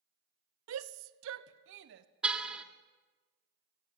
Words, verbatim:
Mister Penis.